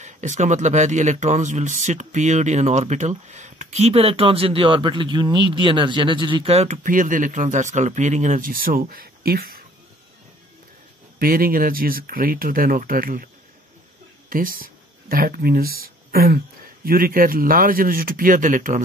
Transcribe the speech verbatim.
इसका मतलब है the electrons will sit paired in an orbital. To keep electrons in the orbital, you need the energy. Energy required to pair the electrons, that's called pairing energy. So, if pairing energy is greater than octal this, that means you require large energy to pair the electrons.